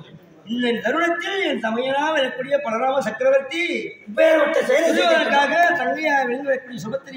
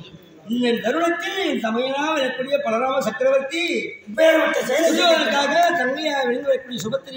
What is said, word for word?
இந்த தருணத்தில் என் தமையனாக வரக்கூடிய பலராம சக்கரவர்த்தி துரியோதனுக்காக தங்கையாக விளங்கி வரக்கூடிய சுபத்திரி